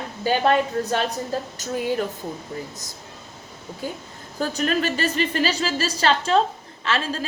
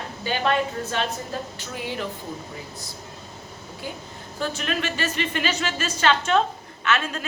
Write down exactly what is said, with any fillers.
thereby it results in the trade of food grains. Okay, so children, with this we finish with this chapter, and in the